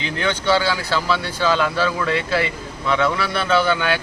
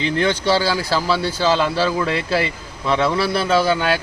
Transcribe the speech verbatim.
ఈ నియోజకవర్గానికి సంబంధించిన వాళ్ళందరూ కూడా ఏకై మా రఘునందన్ రావు గారి నాయకత్వం